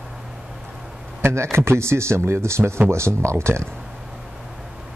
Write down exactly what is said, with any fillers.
And that completes the assembly of the Smith and Wesson Model ten.